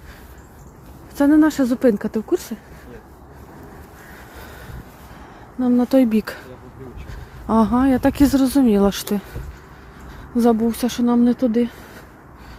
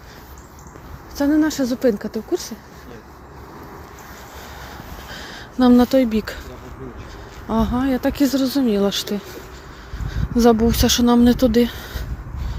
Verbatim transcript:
Це не наша зупинка, ти в курсі? Ні. Нам на той бік. Ага, я так і зрозуміла, що ти забувся, що нам не туди.